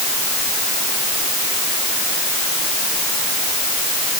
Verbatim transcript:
(no speech)